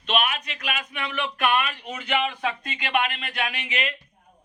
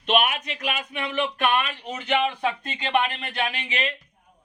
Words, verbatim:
तो आज के क्लास में हम लोग कार्य, ऊर्जा और शक्ति के बारे में जानेंगे।